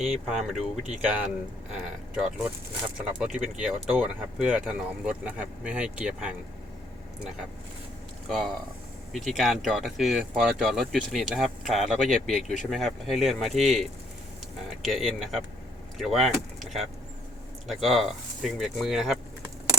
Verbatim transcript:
นี้พามาดูวิธีการจอดรถนะครับสำหรับรถที่เป็นเกียร์ออโต้นะครับเพื่อถนอมรถนะครับไม่ให้เกียร์พังนะครับก็วิธีการจอดก็คือพอเราจอดรถหยุดสนิทนะครับขาเราก็เหยียบเบรกอยู่ใช่ไหมครับให้เลื่อนมาที่เกียร์เอ็นนะครับเกียร์ว่างนะครับแล้วก็ดึงเบรกมือนะครับ